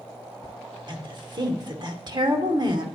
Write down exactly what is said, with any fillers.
And to think that that terrible man